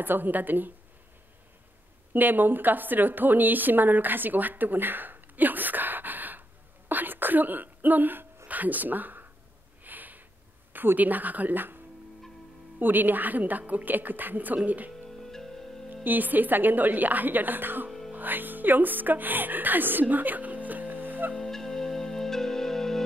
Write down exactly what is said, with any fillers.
온다더니 내 몸값으로 돈이 이십만 원을 가지고 왔더구나. 영수가, 아니 그럼 넌... 한심아, 부디 나가걸랑 우리네 아름답고 깨끗한 정리를 이 세상에 널리 알려다오. 영수가, 한심아.